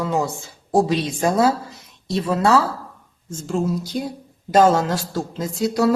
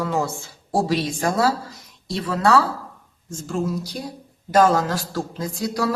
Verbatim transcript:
Нос обрізала, і вона з бруньки дала наступний цвітонос.